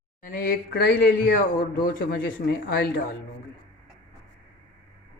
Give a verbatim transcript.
मैंने एक कढ़ाई ले लिया और दो चम्मच इसमें ऑयल डाल लूँगी।